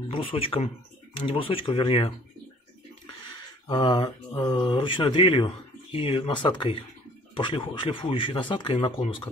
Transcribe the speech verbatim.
брусочком, не брусочком, вернее, а, а ручной дрелью и насадкой, шлифующей насадкой на конус,